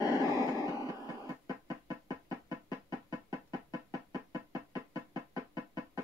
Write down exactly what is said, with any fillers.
(no speech)